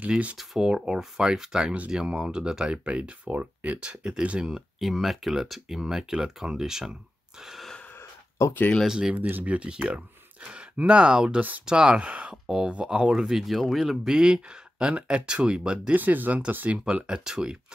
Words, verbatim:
least four or five times the amount that I paid for it. It is in immaculate, immaculate condition. Okay, let's leave this beauty here. Now the star of our video will be an etui, but this isn't a simple etui.